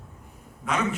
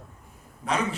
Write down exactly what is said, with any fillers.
나름